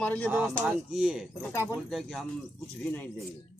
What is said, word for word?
हमारे लिए व्यवस्था मान किए तो क्या बोलते हैं कि हम कुछ भी नहीं देंगे।